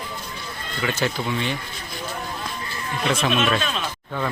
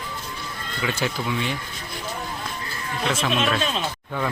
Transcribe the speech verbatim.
इकडे चैत्यभूमी आहे, इकडे समुद्र आहे बघा.